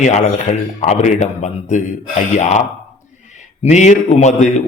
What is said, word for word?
பணியாளர்கள் அவரிடம் வந்து, ஐயா, நீர் உமது